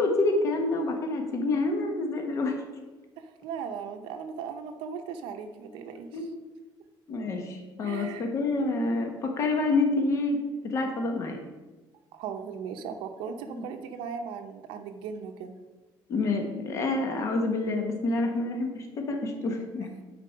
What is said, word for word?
قلت لي الكلام ده وبعد كده هتسيبيني، يعني أنا هاعمل إزاي دلوقتي؟ لا لا انا مت- انا ما طولتش عليكي ما تقلقيش. ماشي خلاص، فكده فكّري بقى إن أنتِ إيه، تطلعي الفضاء معايا. حاضر ماشي افكر، وانت فكري تيجي معايا مع ال- عند الجن وكده. م آآ أعوذ بالله، بسم الله الرحمن الرحيم، اشتتا اشتوفى.